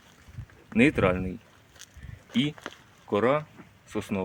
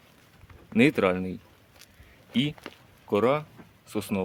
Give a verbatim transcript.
нейтральний і кора соснова.